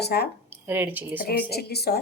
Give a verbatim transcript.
हा red chilli sauce red chilli sauce